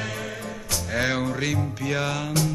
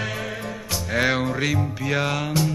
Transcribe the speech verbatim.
è un rimpianto